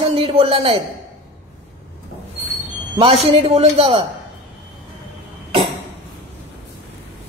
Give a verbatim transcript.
NEET बोलला नाहीत. माशी नीट बोलून जावा.